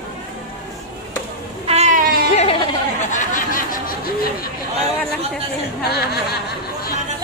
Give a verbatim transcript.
Tawa lang siya.